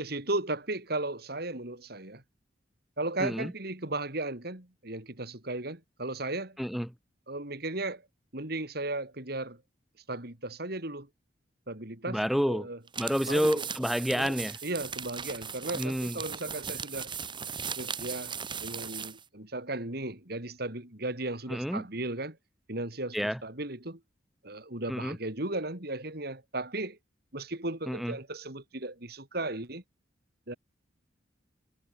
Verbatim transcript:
Di situ, tapi kalau saya menurut saya, kalau Kakak kan Mhm. pilih kebahagiaan kan, yang kita sukai kan. Kalau saya, Mhm. eee, mikirnya mending saya kejar stabilitas saja dulu. Stabilitas, Baru eee, baru habis itu baru baru kebahagiaan ya? iya kebahagiaan. Karena nanti Mmm. kalau misalkan saya sudah kerja dengan misalkan nih gaji stabil gaji yang sudah Mhm. stabil kan, finansial sudah Iya. stabil itu, eee, udah Mhm. bahagia juga nanti akhirnya. Tapi meskipun Mhm. pekerjaan tersebut tidak disukai